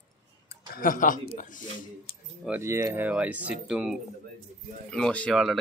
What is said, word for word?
और ये है भाई सिट्टू मोशे वाला।